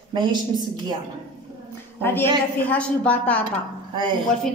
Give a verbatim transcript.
ماهيش مسقيه. هذه ما فيهاش البطاطا.